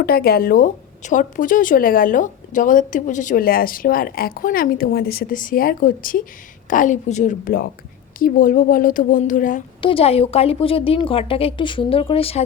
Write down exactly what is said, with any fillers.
ওটা গেল, ছট পুজোও চলে গেল, জগদ্ধাত্রী পুজো চলে আসলো, আর এখন আমি তোমাদের সাথে শেয়ার করছি কালী পুজোর ব্লগ। কি বলবো বলো তো বন্ধুরা। তো যাই হোক, কালী পুজোর দিন ঘরটাকে একটু সুন্দর করে সাজ